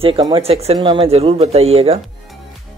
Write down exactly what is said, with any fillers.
Comment section में हमें ज़रूर बताइएगा।